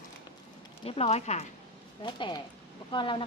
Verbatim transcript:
เรียบร้อยค่ะแล้วแต่อุปกรณ์เรานะ